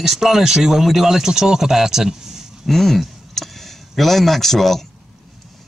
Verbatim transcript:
explanatory when we do our little talk about them. Mm. Ghislaine Maxwell,